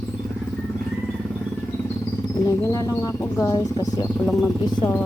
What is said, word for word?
Pinagyan na lang ako guys kasi ako lang mag-isa.